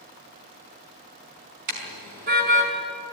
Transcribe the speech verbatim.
(no speech)